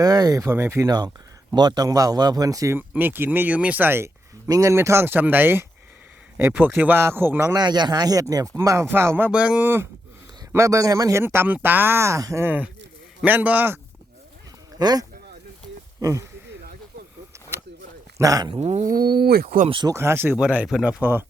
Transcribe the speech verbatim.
เอ้ยพ่อแม่พี่น้องบ่ต้องเว้าว่าเพิ่นสิมีกินมีอยู่มีใส่มีเงินมีทองซำใดไอ้พวกที่ว่าโคกน้องหน้าอย่าหาเฮ็ดเนี่ยมาเฝ้ามาเบิ่งมาเบิ่งให้มันเห็นตำตาเออแม่นบ่ฮะนั่นอุ้ยความสุขหาซื้อบ่ได้เพิ่นว่าพอ